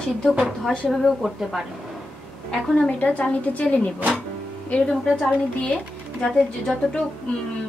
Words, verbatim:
সিদ্ধ করতে হয় সেভাবেও করতে পারেন। এখন আমি এটা চালনিতে চেলে নিব। এরকম একটা চালনি দিয়ে যাতে যতটুকু